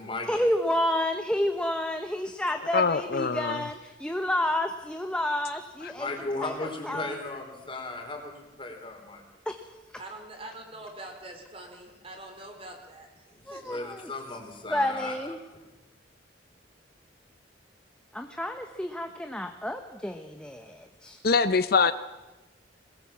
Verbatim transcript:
My he won, he won, he shot that uh, B B uh. gun. You lost, you lost. You Michael, how much you pay her on the side? How much you pay her, Michael? I don't, I don't know about that, Sonny. I don't know about that. Well, there's something on the side. Sonny. I'm trying to see how can I update it. Let me find.